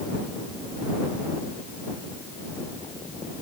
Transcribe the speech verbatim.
(no speech)